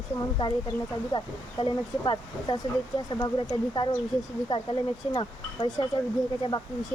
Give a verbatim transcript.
म्हणून कार्य करण्याचा अधिकार कलम एकशे पाच संसदेच्या सभागृहाचे अधिकार व विशेष अधिकार कलम एकशे नऊ वर्षाच्या विधेयकाच्या बाबतीत विशेष